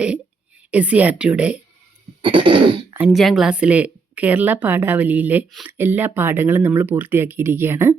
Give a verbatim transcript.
S C R ടിയുടെ അഞ്ചാം ക്ലാസ്സിലെ കേരള പാഠാവലിയിലെ എല്ലാ പാഠങ്ങളും നമ്മൾ പൂർത്തിയാക്കിയിരിക്കുകയാണ്.